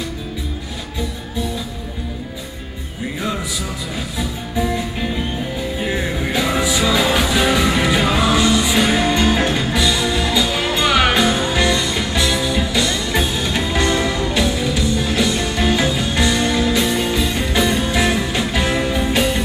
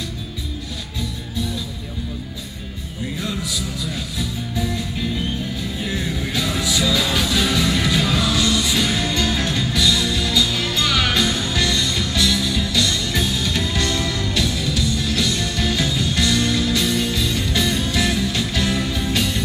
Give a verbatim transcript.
We are the Sultans. Yeah, we are the Sultans of country.